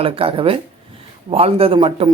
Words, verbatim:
வாழ்ந்தது மட்டும்